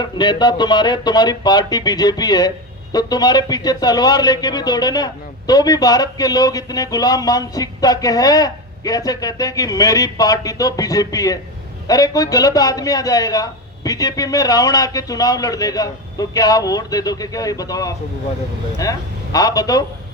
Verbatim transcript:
नेता तुम्हारे तुम्हारी पार्टी बीजेपी है तो तुम्हारे पीछे तलवार लेके भी दौड़े ना, तो भी भारत के लोग इतने गुलाम मानसिकता के हैं कि ऐसे कहते हैं कि मेरी पार्टी तो बीजेपी है। अरे कोई गलत आदमी आ जाएगा बीजेपी में, रावण आके चुनाव लड़ देगा तो क्या आप वोट दे दोगे? क्या ये बताओ आप, हैं? आप बताओ।